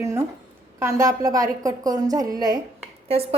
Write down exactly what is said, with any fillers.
कांदा आपला बारीक कट करून झालेला आहे. त्याच